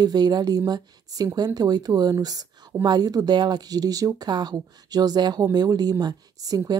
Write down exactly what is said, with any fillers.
Oliveira Lima, cinquenta e oito anos. O marido dela, que dirigia o carro, José Romeu Lima, cinquenta